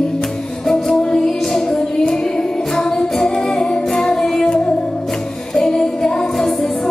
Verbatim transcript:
Dans ton lit j'ai connu un été merveilleux et les quatre saisons.